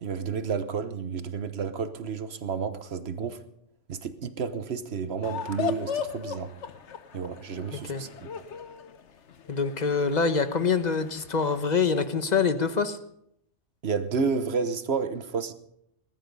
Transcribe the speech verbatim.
Il m'avait donné de l'alcool. il- Je devais mettre de l'alcool tous les jours sur ma main pour que ça se dégonfle. Mais c'était hyper gonflé, c'était vraiment bleu, c'était trop bizarre. Mais voilà, j'ai jamais su Ok. ce que c'était. Et donc euh, là, il y a combien de- d'histoires vraies? Il y en a qu'une seule et deux fausses? Il y a deux vraies histoires et une fausse.